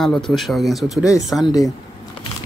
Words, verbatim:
Lotto show again. So today is Sunday,